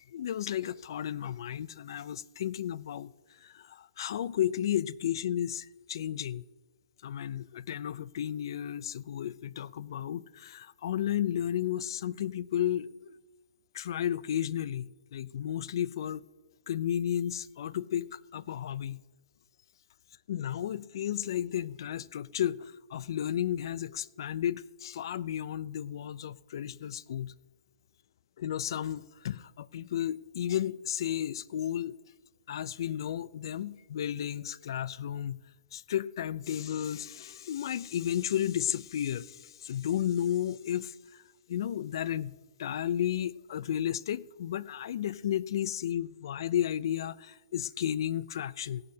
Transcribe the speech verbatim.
There was like a thought in my mind, and I was thinking about how quickly education is changing. I mean, uh, ten or fifteen years ago, if we talk about, online learning was something people tried occasionally, like mostly for convenience or to pick up a hobby. Now it feels like the entire structure of learning has expanded far beyond the walls of traditional schools. You know, some uh, people even say school as we know them, buildings, classroom, strict timetables, might eventually disappear. So don't know if you know that entirely realistic, but I definitely see why the idea is gaining traction.